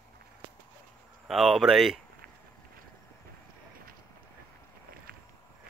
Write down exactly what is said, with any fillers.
A obra aí.